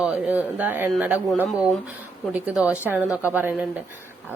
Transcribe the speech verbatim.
എന്താ എണ്ണയുടെ ഗുണം പോവും, മുടിക്ക് ദോഷാണെന്നൊക്കെ പറയുന്നുണ്ട്.